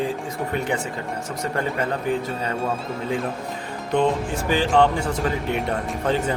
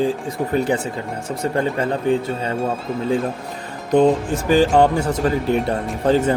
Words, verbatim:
इसको फिल कैसे करना है। सबसे पहले पहला पेज जो है वो आपको मिलेगा, तो इस पर आपने सबसे पहले डेट डालनी है। For example